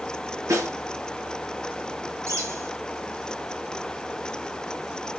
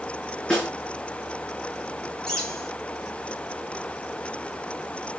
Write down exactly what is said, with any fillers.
(no speech)